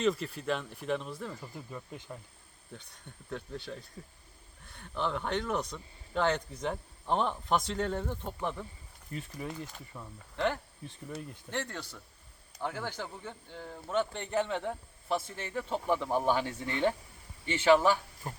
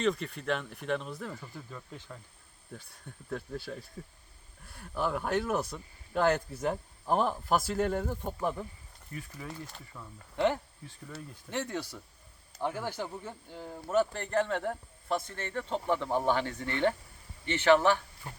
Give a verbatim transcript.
Yılki fidan, fidanımız değil mi? Tabii dört beş ay. dört beş ay. Abi hayırlı olsun. Gayet güzel. Ama fasulyeleri de topladım. yüz kiloyu geçti şu anda. He? yüz kiloyu geçti. Ne diyorsun? Arkadaşlar Hı. bugün e, Murat Bey gelmeden fasulyeyi de topladım Allah'ın izniyle. İnşallah. Çok